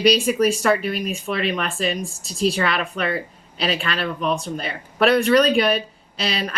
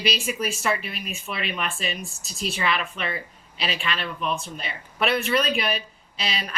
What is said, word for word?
basically start doing these flirting lessons to teach her how to flirt, and it kind of evolves from there. But it was really good, and